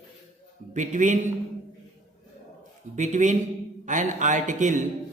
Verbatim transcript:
between between an article